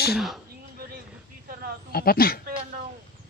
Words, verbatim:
Apat na.